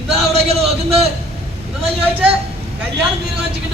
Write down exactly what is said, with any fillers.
ഇതാ അവിടെ നോക്കുന്നത് എന്താ ചോദിച്ചേ കല്യാണം തീരുമാനിച്ചിട്ട്